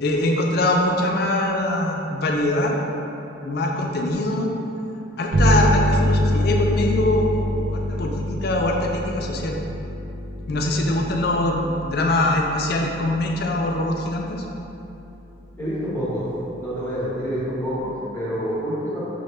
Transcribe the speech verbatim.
He encontrado mucha más variedad, más contenido, harta, harta filosofía por medio, harta política o harta crítica social. No sé si te gustan los dramas espaciales como Mecha o Robots Gigantes. He visto poco, no te voy a decir, he visto poco, pero últimamente